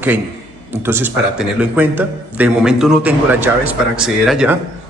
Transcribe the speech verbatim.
pequeño. Entonces, para tenerlo en cuenta, de momento no tengo las llaves para acceder allá.